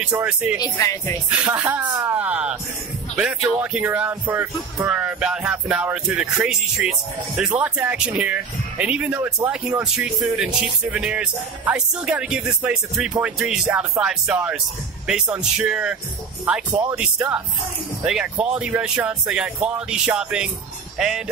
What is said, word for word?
touristy? It's very touristy. But after walking around for, for about half an hour through the crazy streets, there's lots of action here. And even though it's lacking on street food and cheap souvenirs, I still got to give this place a three point three out of five stars based on sheer high quality stuff. They got quality restaurants, they got quality shopping, and